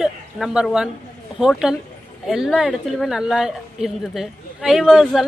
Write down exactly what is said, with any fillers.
Number one hotel எல்லா இடத்துலையுமே நல்லா இருந்தது. டிரைவர்ஸ்